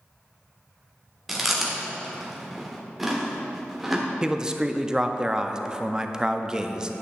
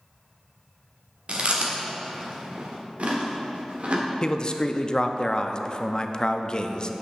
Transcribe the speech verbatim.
He will discreetly drop their eyes before my proud gaze